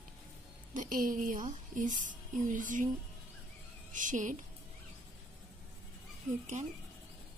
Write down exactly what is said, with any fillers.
the area is using shade, you can